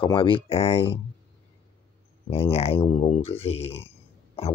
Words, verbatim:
không ai biết ai ngại ngại ngùng ngùng thì không